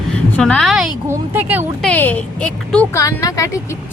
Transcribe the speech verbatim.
সোনা এই ঘুম থেকে উঠে একটু কান্নাকাটি